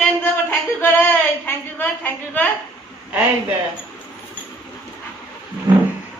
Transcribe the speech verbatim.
thank you করে thank you করে thank you করে এই দে